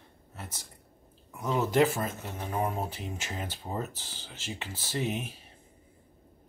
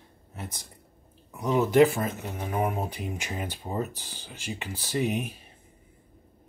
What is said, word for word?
That's a little different than the normal Team Transports. As you can see,